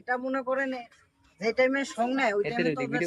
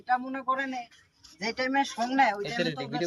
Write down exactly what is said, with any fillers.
এটা মনে করেন যে টাইমে সং নেয় ওই টাইমে